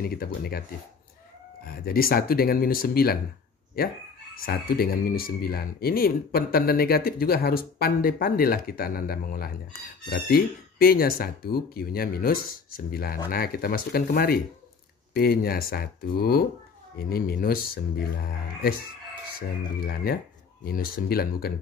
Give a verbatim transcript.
Ini kita buat negatif. Nah, jadi satu dengan minus sembilan. Ya, satu dengan minus sembilan. Ini tanda negatif juga harus pandai-pandailah kita nanda mengolahnya. Berarti P-nya satu, Q-nya minus sembilan. Nah, kita masukkan kemari. P-nya satu, ini minus sembilan. Eh, sembilan ya. Minus sembilan bukan